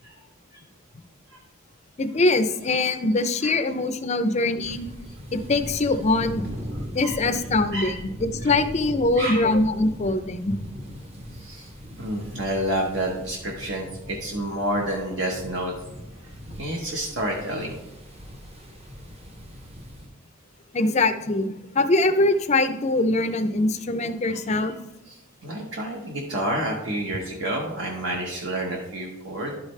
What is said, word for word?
It is, and the sheer emotional journey it takes you on is astounding. It's like a whole drama unfolding. Mm, I love that description. It's more than just notes. It's storytelling. Exactly. Have you ever tried to learn an instrument yourself? I tried the guitar a few years ago. I managed to learn a few chords,